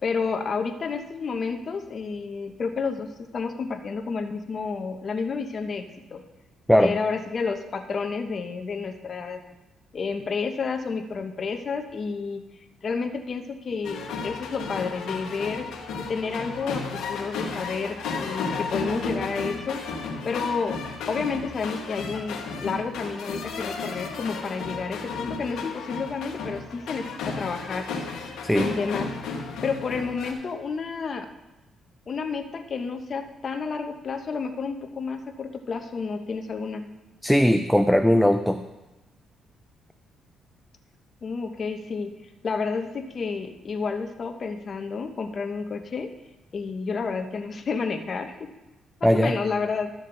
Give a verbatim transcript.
Pero ahorita en estos momentos eh, creo que los dos estamos compartiendo como el mismo, la misma visión de éxito. Ver Claro. ahora sí que los patrones de, de nuestras empresas o microempresas y realmente pienso que eso es lo padre, de ver, de tener algo a futuro, de saber mm, que podemos llegar a eso, pero obviamente sabemos que hay un largo camino ahorita que recorrer como para llegar a ese punto, que no es imposible obviamente, pero sí se necesita trabajar y Sí, demás. Pero por el momento una, una meta que no sea tan a largo plazo, a lo mejor un poco más a corto plazo, ¿no tienes alguna? sí, comprarme un auto. Mm, ok, sí. La verdad es de que igual lo he estado pensando, comprarme un coche, y yo la verdad es que no sé manejar. Más o Allá. menos, la verdad.